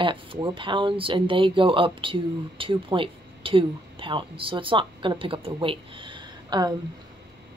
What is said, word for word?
at four pounds, and they go up to two point two pounds, so it's not going to pick up their weight. Um,